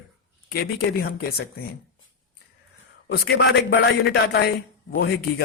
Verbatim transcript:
केबी के भी हम कह सकते हैं। उसके बाद एक बड़ा यूनिट आता है, वो है गीगा।